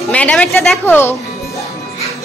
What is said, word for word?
ম্যাডামেরটা দেখো।